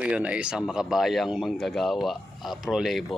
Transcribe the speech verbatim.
Yun ay isang makabayang manggagawa, uh, pro labor.